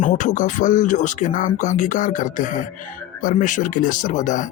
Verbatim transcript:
होठों का फल जो उसके नाम का अंगीकार करते हैं परमेश्वर के लिए सर्वदा